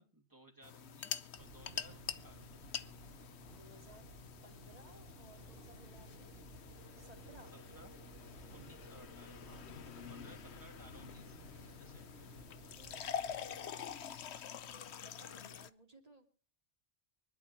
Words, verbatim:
दो हज़ार उन्नीस और दो हज़ार अठारह दो हज़ार पंद्रह और दो हज़ार सत्रह सत्रह उन्नीस और पंद्रह सत्रह अठारह उन्नीस जैसे मुझे तो